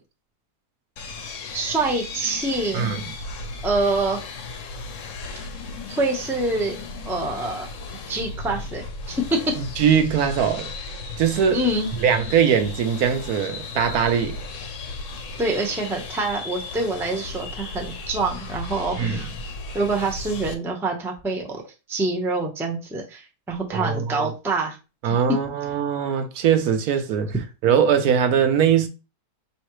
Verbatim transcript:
帅气，嗯，呃，会是呃 G class。G class 哦，就是两个眼睛这样子大大力。对，而且很他我对我来说他很壮，然后、嗯、如果他是人的话，他会有肌肉这样子，然后他很高大。哦，确实确实，然后而且他的内